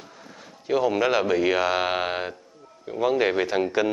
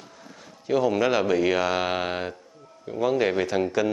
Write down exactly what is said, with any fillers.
Chứ Hùng đó là bị uh, vấn đề về thần kinh